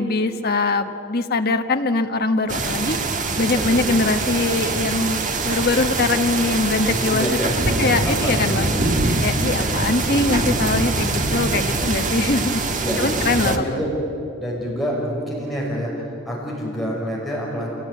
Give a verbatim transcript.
Bisa disadarkan dengan orang baru, apalagi banyak-banyak generasi yang baru-baru sekarang ini yang beranjak dewasa tuh pasti kayak ini ya kan Bang, kayak, "Ih apaan sih ngasih taunya kayak gitu," kayak gitu nggak sih? Tapi keren loh. Dan juga mungkin ini ya, kayak aku juga ngelihatnya apalagi